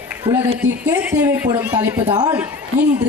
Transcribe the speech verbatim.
உலகத்திற்கே தேவைப்படும் தலைப்பு தான் இன்று